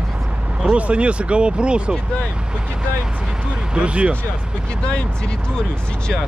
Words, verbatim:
Просто несколько вопросов. Покидаем, покидаем территорию. Друзья. Сейчас. Покидаем территорию сейчас.